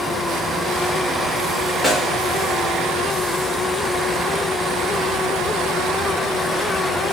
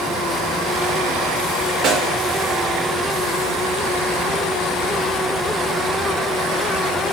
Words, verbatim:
(no speech)